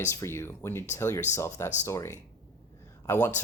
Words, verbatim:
is for you when you tell yourself that story. I want to